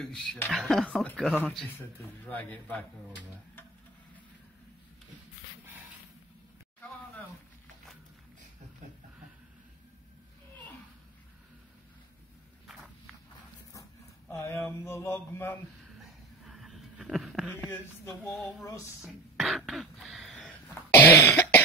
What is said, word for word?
Oh God. Just had to drag it back over. Come on now. I am the log man. He is the walrus.